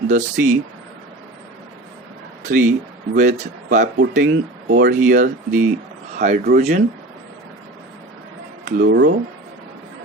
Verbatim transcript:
the C three with by putting over here the hydrogen, chloro,